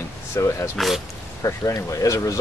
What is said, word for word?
so it has more pressure anyway. As a result,